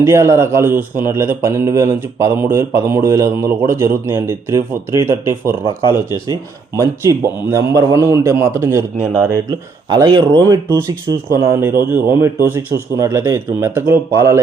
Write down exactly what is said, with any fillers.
ఇండియాలో రకాలు చూసుకున్నట్లయితే పన్నెండు వేల నుంచి పదమూడు వేలు పదమూడు వేల ఐదు వందలు కూడా జరుగుతున్నాయండి. Three four three thirty four రకాలు వచ్చేసి మంచి నెంబర్ వన్ ఉంటే మాత్రం జరుగుతున్నాయండి ఆ రేట్లు. అలాగే రోమిట్ టూ సిక్స్ చూసుకున్నామండి. ఈరోజు రోమిట్ టూ సిక్స్ చూసుకున్నట్లయితే మెతకలో పాల